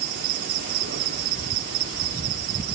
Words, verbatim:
(no speech)